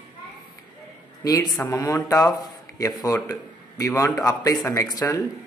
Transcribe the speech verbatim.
need some amount of effort. We want to apply some external